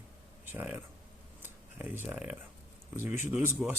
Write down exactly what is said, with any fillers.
Já era. Aí já era. Os investidores gostam